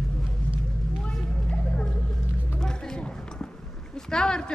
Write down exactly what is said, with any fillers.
Устал, Артем?